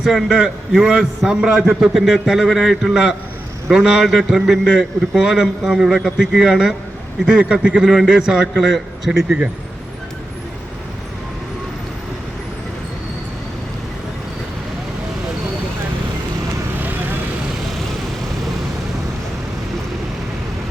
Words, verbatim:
U S സാമ്രാജ്യത്വത്തിന്റെ തലവനായിട്ടുള്ള Donald ട്രംപിന്റെ ഒരു കോലം നാം ഇവിടെ കത്തിക്കുകയാണ്. ഇത് കത്തിക്കുന്നതിന് വേണ്ടി സഹാക്കളെ ക്ഷണിക്കുക.